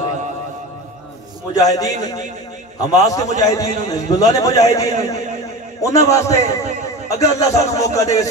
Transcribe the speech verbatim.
Mujahideen Hamas के Mujahideen Hezbollah ने मुजाहिदीन उन्हां वास्ते अगर अल्लाह सानू मौका दे